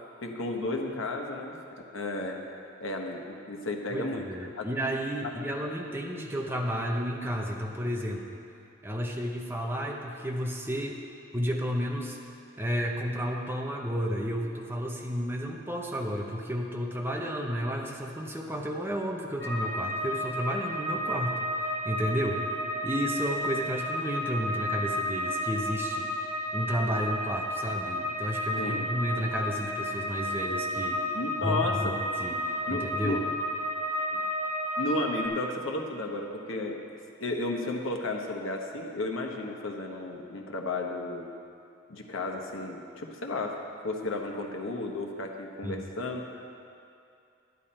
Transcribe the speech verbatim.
ficam os dois em casa, né? É, é, amigo, isso aí pega Pois muito. é. E A- aí, e ela não entende que eu trabalho em casa. Então, por exemplo, ela chega e fala, ai, porque você podia pelo menos é, comprar um pão agora. E eu tô- falo assim, mas eu não posso agora, porque eu tô trabalhando. Aí ela, você só fica no seu quarto. Eu, é óbvio que eu tô no meu quarto, porque eu estou trabalhando no meu quarto. Entendeu? E isso é uma coisa que eu acho que não entra muito na cabeça deles, que existe um trabalho no quarto, sabe? Então acho que é um- Sim. não entra na cabeça de pessoas mais velhas que moram Nossa, sozinhas, no, entendeu? no, no amigo, pior que você falou tudo agora, porque eu, eu- se eu me colocar no seu lugar assim, eu imagino fazendo um, um trabalho de casa, assim, tipo, sei lá, fosse gravando conteúdo ou ficar aqui Sim. conversando.